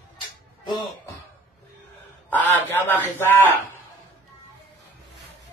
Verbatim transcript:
Oh. Ah, क्या बात है?